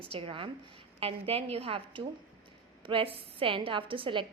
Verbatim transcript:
Instagram, and then you have to press send after selecting